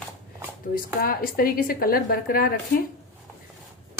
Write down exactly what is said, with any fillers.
तो इसका इस तरीके से कलर बरकरार रखें